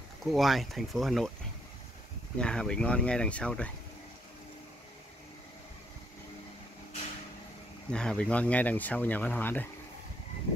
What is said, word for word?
Quốc Oai, thành phố Hà Nội. Nhà Hà Bảy Ngon ngay đằng sau đây. Nhà Hà Bảy Ngon ngay đằng sau nhà văn hóa đây.